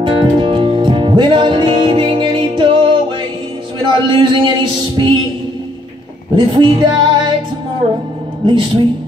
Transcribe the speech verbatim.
We're not leaving any doorways, we're not losing any speed. But if we die tomorrow, at least we